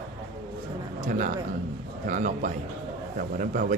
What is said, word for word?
ชนะชนะน็อกไปแต่วันนั้นแปลว่า